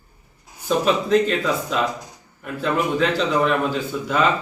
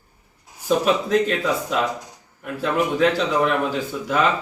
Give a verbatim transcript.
सपत्नीक येत असतात आणि त्यामुळे उद्याच्या दौऱ्यामध्ये सुद्धा